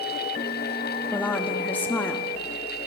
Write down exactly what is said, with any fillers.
Yolanda with a smile.